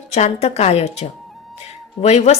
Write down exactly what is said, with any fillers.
चान्तकाय च। वैवस्वत